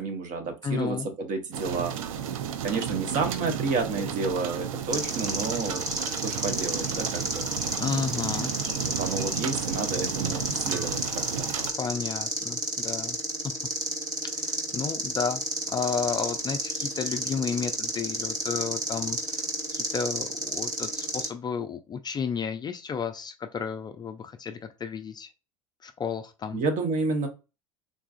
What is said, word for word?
самим уже адаптироваться Ну. под эти дела. Конечно, не самое приятное дело, это точно, но что ж поделаешь, да, как бы. Мгм. Вот оно вот есть, и надо этому следовать как-то. Понятно, да. Ну да. А, а вот знаете, какие-то любимые методы или вот, э, там какие-то вот от способы у учения есть у вас, которые вы вы бы хотели как-то видеть в школах там? Я думаю, именно